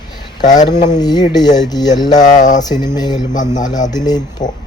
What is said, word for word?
കാരണം ഈയിടെയായിട്ട് എല്ലാ സിനിമയിലും വന്നാൽ അതിനെ ഇപ്പോൾ